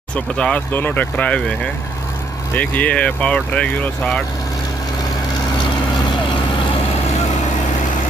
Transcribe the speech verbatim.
एक सौ पचास दोनों ट्रैक्टर आए हुए हैं। एक ये है पावर ट्रैक यूरो साठ,